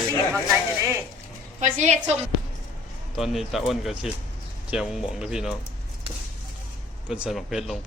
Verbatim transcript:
พอชีเฮ็ดชมตอนนี้ตาอ้นกับชิดเจียวมงบงด้วยพี่น้องเป็นใส่หมักเพชรลง